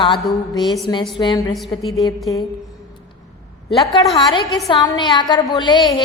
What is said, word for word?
साधु वेश में स्वयं बृहस्पति देव थे। लकड़हारे के सामने आकर बोले,